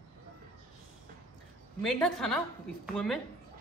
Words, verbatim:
मेंढक था ना कुएं में,